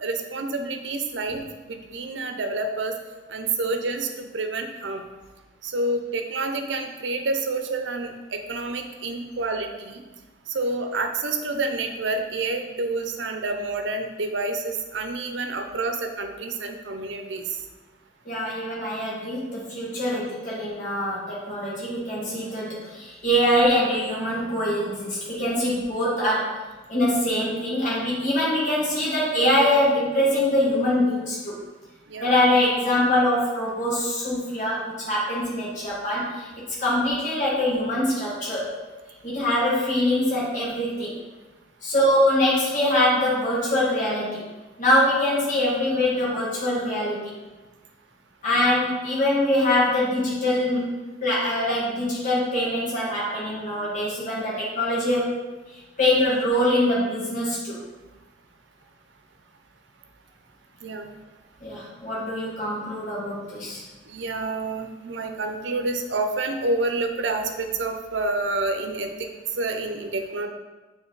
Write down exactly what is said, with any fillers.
responsibilities lie between uh, developers and surgeons to prevent harm. So technology can create a social and economic inequality. So access to the network, A I tools, and uh, modern devices uneven across the countries and communities. Yeah, even I agree. The future ethical in uh, technology, we can see that A I and a human coexist. We can see both are in the same thing, and we, even we can see that A I are replacing the human beings too. Yeah. There are an example of Robo Sophia, which happens in Japan. It's completely like a human structure. It have a feelings and everything. So next we have the virtual reality. Now we can see everywhere the virtual reality, and even we have the digital pla- uh, like digital payments are happening nowadays. Even the technology playing a role in the business too. Yeah. Yeah, what do you conclude about this? Yeah, my conclude is often overlooked aspects of uh, in ethics uh, in technology